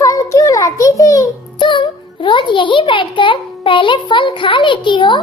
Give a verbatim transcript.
फल क्यों लाती थी? तुम रोज यहीं बैठकर पहले फल खा लेती हो